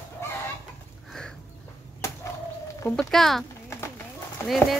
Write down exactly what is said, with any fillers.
Kumpet ka. Nih, nih.